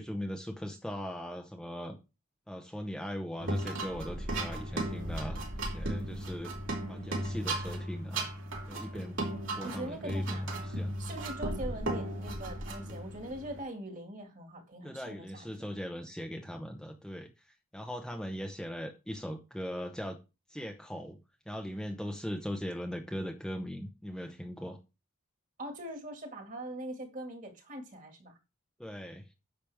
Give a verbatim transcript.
著名的 Superstar 啊，什么呃说你爱我啊，这些歌我都听啊，以前听的、啊，也就是玩游戏的时候听的、啊，就一边播放的可以想。是不是周杰伦给那个他们写？我觉得那个热带雨林也很好听。热带雨林是周杰伦写给他们的，对。然后他们也写了一首歌叫《借口》，然后里面都是周杰伦的歌的歌名，你有没有听过？哦，就是说是把他的那些歌名给串起来是吧？对。